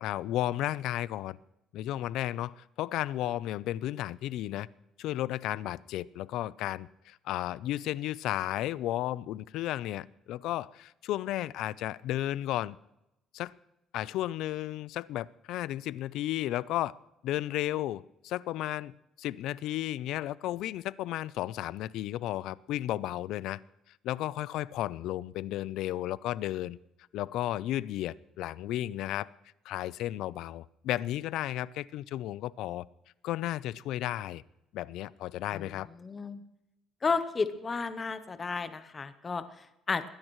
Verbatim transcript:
อ่าวอร์มร่างกายก่อนในช่วงวันแรกเนาะเพราะการวอร์มเนี่ยมันเป็นพื้นฐานที่ดีนะช่วยลดอาการบาดเจ็บแล้วก็การอ่ายืดเส้นยืดสายวอร์มอุ่นเครื่องเนี่ยแล้วก็ช่วงแรกอาจจะเดินก่อนสักอ่าช่วงหนึ่งสักแบบห้าถึงสิบนาทีแล้วก็เดินเร็วสักประมาณสิบนาทีอย่างเงี้ยแล้วก็วิ่งสักประมาณสองถึงสามนาทีก็พอครับวิ่งเบาๆด้วยนะแล้วก็ค่อยๆผ่อนลงเป็นเดินเร็วแล้วก็เดินแล้วก็ยืดเหยียดหลังวิ่งนะครับ คลายเส้นเบาๆแบบนี้ก็ได้ครับแค่ครึ่งชั่วโมงก็พอก็น่าจะช่วยได้แบบเนี้ยพอจะได้อืไหมครับมก็คิดว่าน่าจะได้นะคะก็อาจ